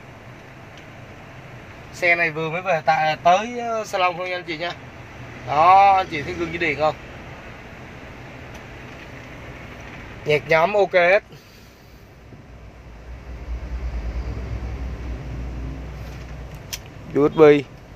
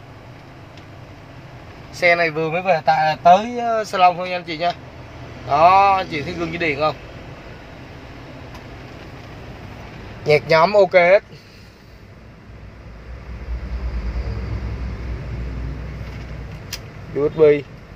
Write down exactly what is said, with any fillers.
Xe này vừa mới về tại tới salon thôi nha anh chị nha. Đó, anh chị thấy gương dưới điện không? Nhạc nhóm ok hết. u ét bê